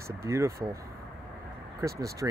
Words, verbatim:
It's a beautiful Christmas tree.